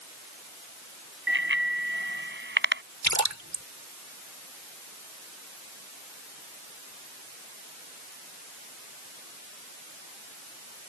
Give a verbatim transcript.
(no speech)